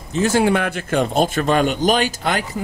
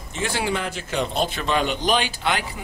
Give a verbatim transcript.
Using the magic of ultraviolet light, I can